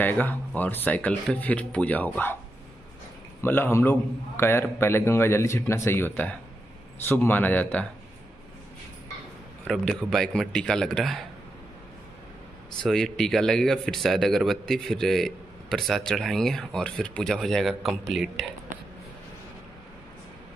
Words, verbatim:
जाएगा और साइकिल पे फिर पूजा होगा। मतलब हम लोग का यार पहले गंगा जल छिटना सही होता है, शुभ माना जाता है। और अब देखो बाइक में टीका लग रहा है। सो ये टीका लगेगा, फिर शायद अगरबत्ती, फिर प्रसाद चढ़ाएंगे और फिर पूजा हो जाएगा कंप्लीट।